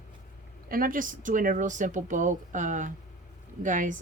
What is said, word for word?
And I'm just doing a real simple bow, uh, guys.